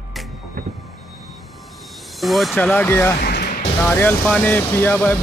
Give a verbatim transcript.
वो चला गया, नारियल पानी पिया।